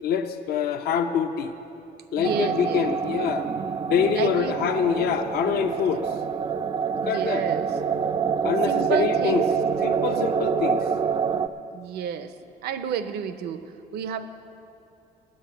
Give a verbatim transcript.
let's uh, have two tea. Like that we Yes. can, yeah, daily Like or we, having, yeah, online foods. Cut that. yes. Simple Unnecessary things. things. Simple, simple things. Yes. I do agree with you. We have